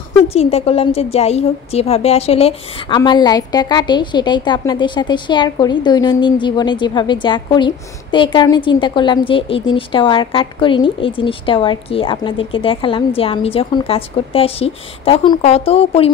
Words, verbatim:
চিন্তা করলাম যে যাই হোক, যেভাবে আসলে আমার লাইফটা কাটে সেটাই তো আপনাদের সাথে শেয়ার করি, দৈনন্দিন জীবনে যেভাবে যা করি। তো এই কারণে চিন্তা করলাম যে এই জিনিসটাও আর কাট করিনি, এই জিনিসটাও আর কি আপনাদেরকে দেখালাম যে আমি যখন কাজ করতে আসি তখন কত পরিমাণ